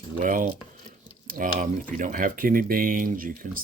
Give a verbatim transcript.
well. Um, if you don't have kidney beans, you can